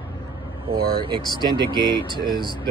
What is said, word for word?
or extend a gate is